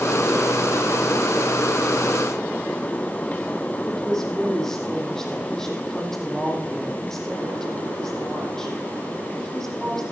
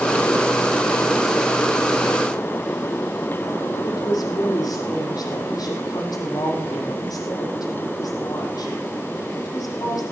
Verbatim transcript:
It was really strange that he should come to Longview instead of to use the watch. His boss